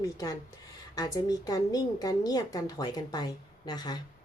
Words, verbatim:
มีการอาจจะมีการนิ่งการเงียบการถอยกันไปนะคะ